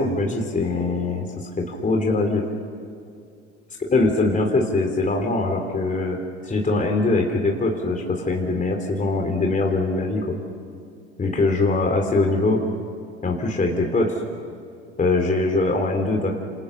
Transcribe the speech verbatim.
Je me dis: «C'est ce serait trop dur à vivre». Parce que là, le seul bienfait, c'est c'est l'argent, alors que si j'étais en N deux avec que des potes, heu, je passerais une des meilleures saisons, une des meilleures années de ma vie, quoi. Vu que je joue à assez haut niveau et en plus je suis avec des potes, heu, j'ai je en N deux, tu as